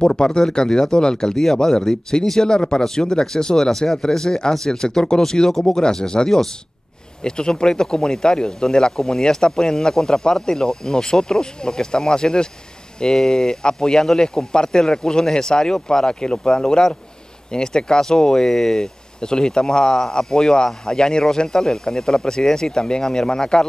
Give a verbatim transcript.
Por parte del candidato a la alcaldía Baderdip, se inicia la reparación del acceso de la C A trece hacia el sector conocido como Gracias a Dios. Estos son proyectos comunitarios, donde la comunidad está poniendo una contraparte y lo, nosotros lo que estamos haciendo es eh, apoyándoles con parte del recurso necesario para que lo puedan lograr. En este caso eh, le solicitamos a, apoyo a, a Yanni Rosenthal, el candidato a la presidencia, y también a mi hermana Carla.